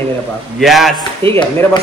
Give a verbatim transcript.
मेरे पास। यस ठीक है, मेरे पास